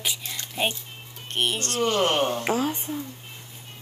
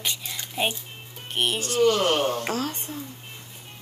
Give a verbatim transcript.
Like, awesome.